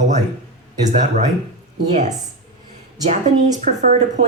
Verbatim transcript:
polite. Is that right? Yes. Japanese prefer to point